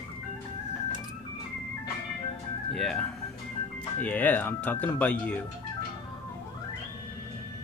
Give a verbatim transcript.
Yeah. Yeah, I'm talking about you.